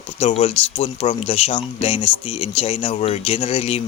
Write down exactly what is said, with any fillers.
The word spoon from the Shang dynasty in China were generally